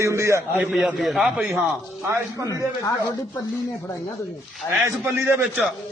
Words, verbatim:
ਹੁੰਦੀ ਆ ਇਹ ਪੰਜਾਬੀ ਆ ਭਾਈ ਹਾਂ ਆ ਇਸ ਪੱਲੀ ਦੇ ਵਿੱਚ ਆ ਤੁਹਾਡੀ ਪੱਲੀ ਨੇ ਫੜਾਈਆਂ ਤੁਸੀਂ ਇਸ ਪੱਲੀ ਦੇ ਵਿੱਚ